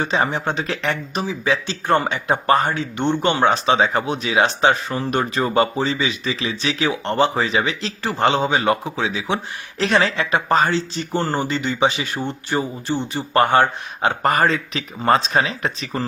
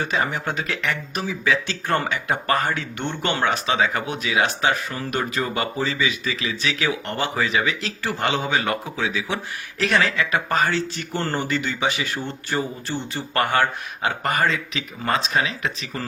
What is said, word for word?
আমি আপনাদেরকে একদমই ব্যতিক্রম একটা পাহাড়ি দুর্গম রাস্তা দেখাবো, যে রাস্তার সৌন্দর্য বা পরিবেশ দেখলে যে কেউ অবাক হয়ে যাবে। একটু ভালোভাবে লক্ষ্য করে দেখুন, এখানে একটা পাহাড়ি চিকন নদী, দুই পাশে সুউচ্চ উঁচু উঁচু পাহাড়, আর পাহাড়ের ঠিক মাঝখানে একটা চিকন